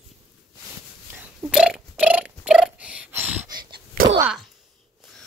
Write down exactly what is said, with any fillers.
Pua!